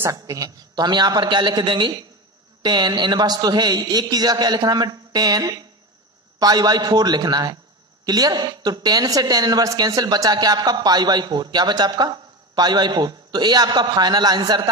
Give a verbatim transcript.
सकते हैं। तो हम यहां पर क्या लिख देंगे, टेन इनवर्स तो है, एक की जगह क्या लिखना हमें, टेन पाई बाई फोर लिखना है। क्लियर। तो टेन से टेन इनवर्स कैंसिल, बचा क्या आपका पाई बाई फोर, क्या बचा आपका पाई बाई फोर। तो ये आपका फाइनल आंसर था।